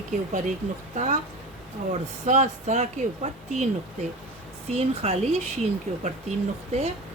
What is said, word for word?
के ऊपर एक नुक्ता और स स के ऊपर तीन नुक्ते, सीन खाली शीन के ऊपर तीन नुक्ते